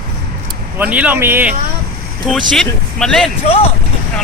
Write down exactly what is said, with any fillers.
วันนี้เรามีทูชิดมาเล่น